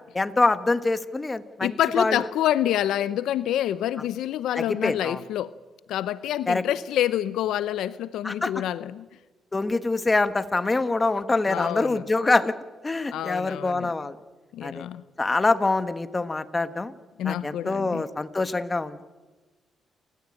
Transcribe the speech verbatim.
ఎంతో అర్థం చేసుకొని మంచి ఇప్పట్లో వాళ్ళు తక్కువండి అలా. ఎందుకంటే ఎవరి ఆ! బిజీలు వాళ్ళున్నారు తగ్గిపోయింది. అవును. లైఫ్‌లో. కాబట్టి అంత కరెక్ట్. ఇంట్రెస్ట్ లేదు ఇంకో వాళ్ళ లైఫ్‌లో తొంగి చూడాలని. తొంగి చూసే అంత సమయం గూడా ఉండటం లేదు. అందరూ అవును. ఉద్యోగాలు ఎవరి గోల అవునవును. వాళ్ళది. అదే. యాహ్! చాలా బావుంది నీతో మాట్లాడడం. నాకు కూడా నాకెంతో అండి. సంతోషంగా ఉంది.